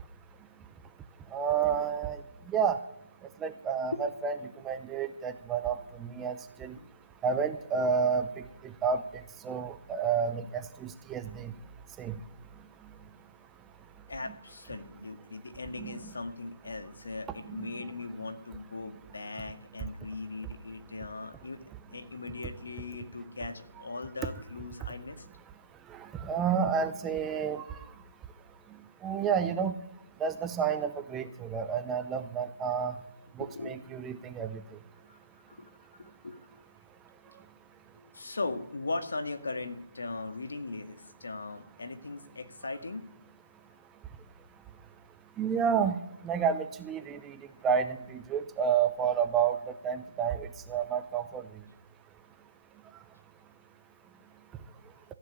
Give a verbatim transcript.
Uh, yeah, it's like uh, my friend recommended that one up to me. I still haven't uh, picked it up. It's so uh, like as twisty as they say. Absolutely. The ending is something else. Uh, it made me want to go back and reread it uh, im- immediately to catch all the clues I missed. Uh, I'll say, mm, yeah, you know, that's the sign of a great thriller, and I love when uh, books make you rethink everything. So, what's on your current uh, reading list? Um, anything exciting? Yeah, like I'm actually rereading Pride and Prejudice uh, for about the tenth time. It's uh, my comfort read.